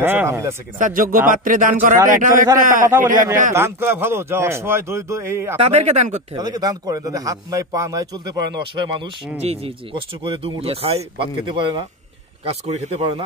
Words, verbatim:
যোগ্য পাত্রে দান করাটা কথা বলি আমি, দান করা ভালো। যা অসহায় দরিদ্র এই তাদেরকে দান করতে হবে, তাদেরকে দান করেন। তাদের হাত নাই পা নাই, চলতে পারে না, অসহায় মানুষ, জি জি জি, কষ্ট করে দুমুঠো খায়, ভাত খেতে পারে না, কাজ করে খেতে পারে না।